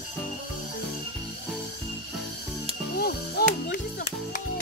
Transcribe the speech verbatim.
오, 오, 멋있어.